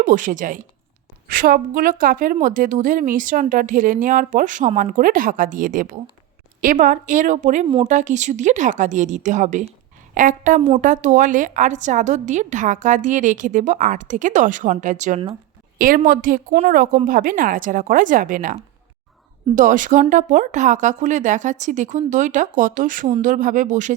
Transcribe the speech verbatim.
বসে যায়। সবগুলো কাপের মধ্যে দুধের মিশ্রণটা ঢেলে নেওয়ার পর সমান করে ঢাকা দিয়ে দেব। এবার এর ওপরে মোটা কিছু দিয়ে ঢাকা দিয়ে দিতে হবে। একটা মোটা তোয়ালে আর চাদর দিয়ে ঢাকা দিয়ে রেখে দেব আট থেকে দশ ঘন্টার জন্য। এর মধ্যে কোনো রকমভাবে নাড়াচাড়া করা যাবে না। দশ ঘন্টা পর ঢাকা খুলে দেখাচ্ছি, দেখুন দইটা কত সুন্দরভাবে বসে